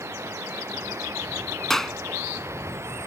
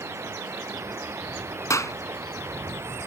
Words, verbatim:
(no speech)